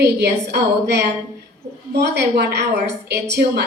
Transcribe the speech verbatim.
videos old than more than one hour is too much.